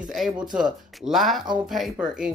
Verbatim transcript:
is able to lie on paper and